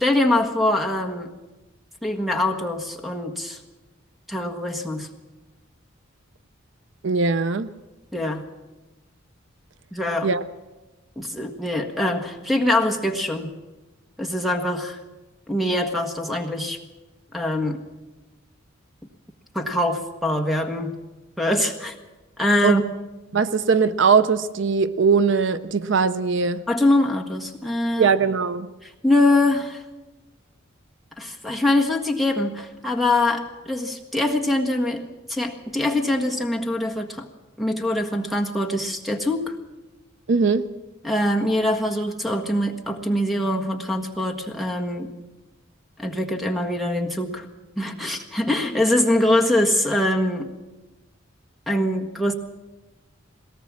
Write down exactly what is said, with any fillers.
Stell dir mal vor, ähm, fliegende Autos und Terrorismus. Ja, Ja. Ja. ja, Das- Nee, ähm, fliegende Autos gibt's schon. Es ist einfach nie etwas, das eigentlich ähm, verkaufbar werden wird. Ähm, Und was ist denn mit Autos, die ohne, die quasi, autonome Autos. Äh, ja, genau. nö, ich meine, es wird sie geben, aber das ist die effiziente, Me- die effizienteste Methode für Tra Methode von Transport ist der Zug. Mhm. Ähm, jeder Versuch zur Optimi Optimisierung von Transport ähm, entwickelt immer wieder den Zug. Es ist ein großes, ähm, ein groß